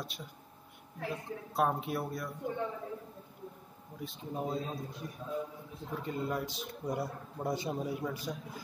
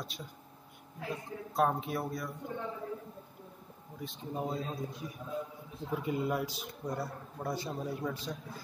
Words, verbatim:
अच्छा इनका काम किया हो गया। और इसके अलावा यहाँ देखिए ऊपर की लाइट्स वगैरह बड़ा अच्छा मैनेजमेंट है।